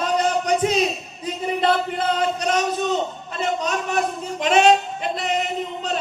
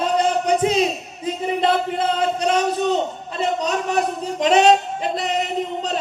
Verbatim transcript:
પછી દીકરીના પીળા હાથ કરાવશું અને બારમા સુધી ભણે એટલે એની ઉંમર